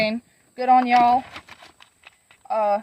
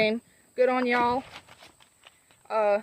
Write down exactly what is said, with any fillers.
Good on y'all. Uh,